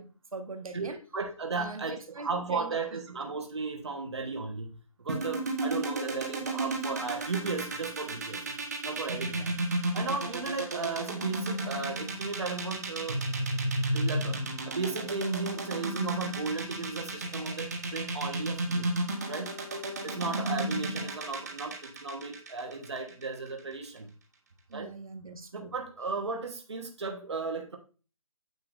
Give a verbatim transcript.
Forgot that name. But uh, that I, it's quite hub for that famous. is uh, mostly from Delhi only because the I don't know that Delhi is the hub for uh, U P S just for U P S, not for everything. And now you know like uh, the basic uh, experience I want to is like a, a basic changing phasing of a golden ticket is a system of the train only of you, right? It's not a aviation, it's not not economic uh, anxiety. There's a tradition, right? Yeah, yeah, that's No, true. but uh, what is feels stuck uh, like